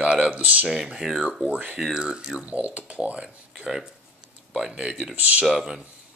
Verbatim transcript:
not have the same here or here, you're multiplying, okay, by negative seven.